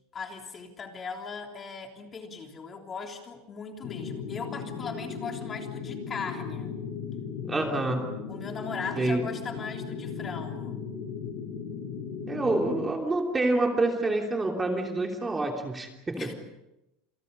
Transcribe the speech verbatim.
A receita dela é imperdível. Eu gosto muito mesmo. Eu, particularmente, gosto mais do de carne. Aham, O meu namorado já sim. gosta mais do de frango. Eu, eu não tenho uma preferência, não. Para mim, os dois são ótimos.